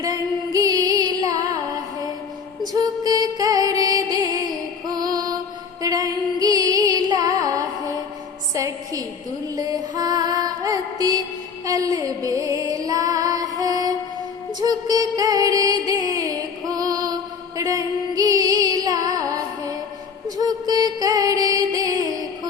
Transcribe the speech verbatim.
रंगीला है झुक कर देखो, रंगीला है सखी दुल्हा अति अलबेला है, झुक कर देखो रंगीला है, झुक कर